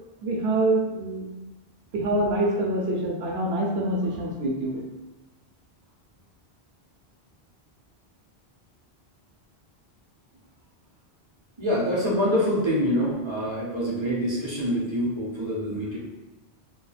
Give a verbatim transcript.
we have we have nice conversations. I have nice conversations with you. Yeah, that's a wonderful thing, you know. Uh, it was a great discussion with you. Hopefully, we'll meet